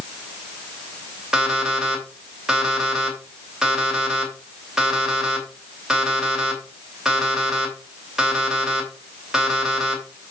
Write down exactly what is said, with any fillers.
(no speech)